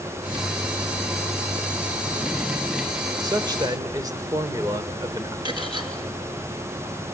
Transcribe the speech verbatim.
Such then is the formula of an acronym.